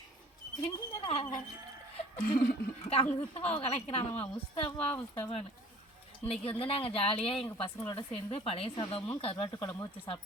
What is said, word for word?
கழுத்தா கலைக்கிறானம்மா முஸ்தபா முஸ்தபான்னு. இன்றைக்கி வந்து நாங்கள் ஜாலியாக எங்கள் பசங்களோட சேர்ந்து பழைய சாதமும் கருவாட்டு குழம்பும் வச்சு சாப்பிட்டோம்.